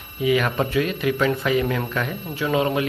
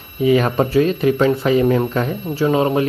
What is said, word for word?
ये यहाँ पर जो ये three point five M M का है, जो नॉर्मली